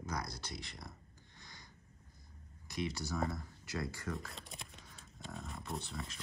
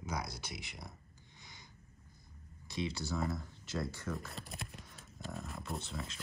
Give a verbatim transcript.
That is a t-shirt. Kiev designer, Jay Cook. Uh, I bought some extra